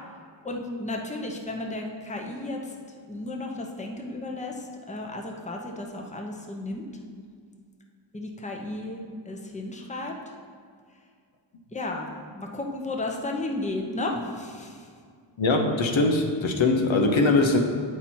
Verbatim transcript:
Und natürlich, wenn man der K I jetzt nur noch das Denken überlässt, also quasi das auch alles so nimmt, wie die K I es hinschreibt, ja, mal gucken, wo das dann hingeht, ne? Ja, das stimmt, das stimmt. Also Kinder müssen